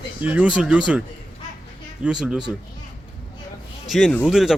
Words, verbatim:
이 요술 요술 요술 요술 뒤에는 로드를 잡고